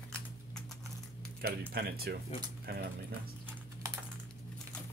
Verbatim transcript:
Got to be pennant too. Yep. Pennant on maintenance.